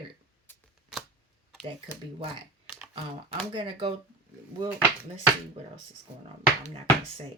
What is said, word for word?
That could be why. Uh, I'm going to go, well, let's see what else is going on. I'm not going to say